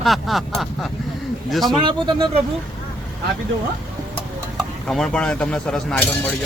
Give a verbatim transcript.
ખમણ આપો તમને પ્રભુ, આપી દો. હા, ખમણ પણ તમને સરસ નાયલોન મળી